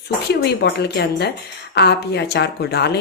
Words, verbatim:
सूखी हुई बॉटल के अंदर आप ये अचार को डालें।